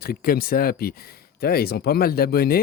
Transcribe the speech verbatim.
trucs comme ça. Puis, tu vois, ils ont pas mal d'abonnés.